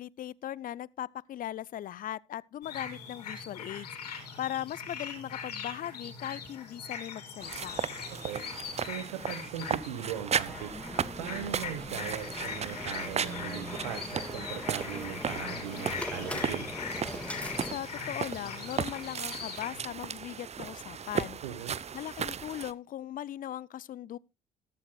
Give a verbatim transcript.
facilitator na nagpapakilala sa lahat at gumagamit ng visual aids para mas madaling makapagbahagi kahit hindi sanay magsalita. Okay. Kaya kapag sensitibo ang topic, paano ma-direct ang mga tao na bukas at komportable na bahagi ng talent? Sa totoo lang, normal lang ang kaba sa mabibigat na usapan. Mhm. Malaking tulong kung malinaw ang kasundukan